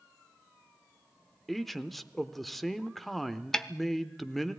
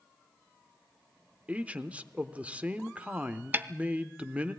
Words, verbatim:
Agents of the same kind made diminished